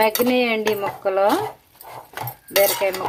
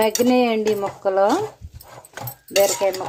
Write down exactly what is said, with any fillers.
మగ్గినాయండి ముక్కలు, బీరకాయ ముక్కలు.